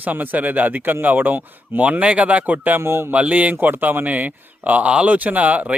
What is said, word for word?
సమస్య అనేది అధికంగా అవ్వడం, మొన్నే కదా కొట్టాము మళ్ళీ ఏం కొడతామనే ఆలోచన